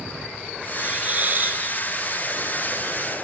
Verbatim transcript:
(no speech)